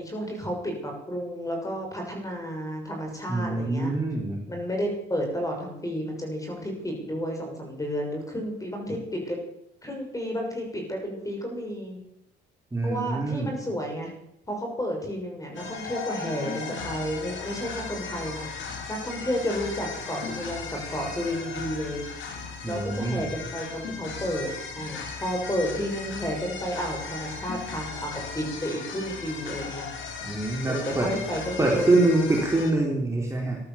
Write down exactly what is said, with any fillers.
ในช่วงที่เขาปิดปรับปรุง แล้วก็พัฒนาธรรมชอืาติ ไรเงี้ย ม มันไม่ได้เปิดตลอดทั้งปี มันจะมีช่วงที่ปิดด้วย สองสาม เดือน หรือครึ่งปี บางทีปิดกันครึ่งปี บางทีปิดไปเป็นปีก็มี อืเพราะว่าที่มันม สวยไง พอเขาเปิดทีหนึ่งเนี่ย นักท่องเที่ยวก็แห่กันจะไป ไม่ ไม่ใช่แค่คนไทยนะ นักท่องเที่ยวจะรู้จักเกาะอุมิยองกับเกาะสุรินทร์ดีเลย อืแล้วก็จะแห่กันม ไปตอนที่เขาเปิด อา พอเปิดทีหนึ่งแห่กันไป อ้าว ธรรมชาติพัง อ้าว ก็ปิดไปอีกครึ่งปี อะไรเงี้ย อืม แบกว่าบเจะไปด้ เปิด ไปก็เจอ เปิดครึ่งหนึ่ง ปิดครึ่งหนึ่ง อย่างงี้ใช่ไหมครับ?